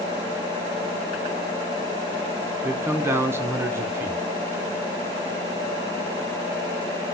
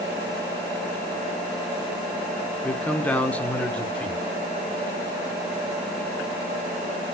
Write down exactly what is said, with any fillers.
We've come down some hundreds of feet.